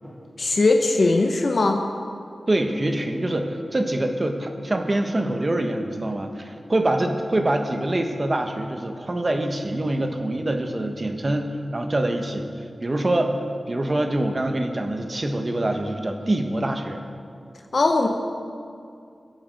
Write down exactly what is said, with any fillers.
学群是吗？对，学群就是这几个，就它像编顺口溜儿一样，你知道吗？会把这会把几个类似的大学就是框在一起，用一个统一的就是简称，然后叫在一起。比如说，比如说就我刚刚跟你讲的是七所帝国大学，就叫帝国大学。哦，